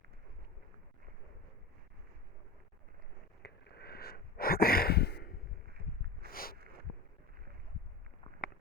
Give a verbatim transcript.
(no speech)